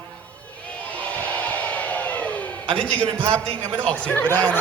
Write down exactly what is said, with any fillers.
อันนี้จริงก็เป็นภาพนิ่งนะไม่ต้องออกเสียงก็ได้นะ